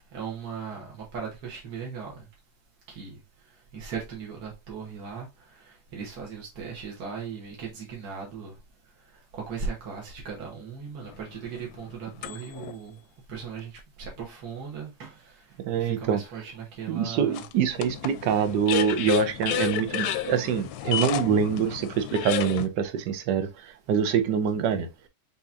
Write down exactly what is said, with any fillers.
é uma, uma parada que eu achei bem legal, né? Que em certo nível da torre lá, eles fazem os testes lá e meio que é designado qual vai ser a classe de cada um. E, mano, a partir daquele ponto da torre, o, o personagem tipo, se aprofunda, é, fica então, mais forte naquela... Isso, isso é explicado e eu acho que é, é muito... Assim, eu não lembro se foi explicado no anime, pra ser sincero, mas eu sei que no mangá é.